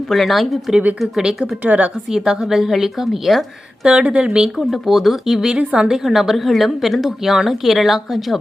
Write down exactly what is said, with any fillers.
புலனாய்வு பிரிவுக்கு கிடைக்கப்பட்ட ரகசிய தகவல்களுக்கு அமைய தேடுதல் மேற்கொண்ட போது இவ்விரு சந்தேக நபர்களும் பெருந்தொகையான கேரளா கஞ்சா